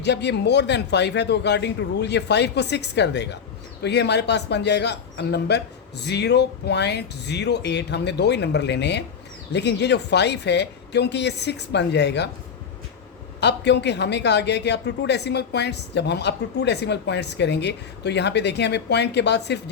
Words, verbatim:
जब ये more than five है तो अकॉर्डिंग टू रूल ये फाइव को सिक्स कर देगा, तो ये हमारे पास बन जाएगा number zero point zero eight. हमने दो ही नंबर लेने हैं, लेकिन ये जो फाइव है क्योंकि ये सिक्स बन जाएगा। अब क्योंकि हमें कहा गया है कि up to to decimal points, जब हम up to to decimal points करेंगे तो यहाँ पे देखें हमें पॉइंट के बाद सिर्फ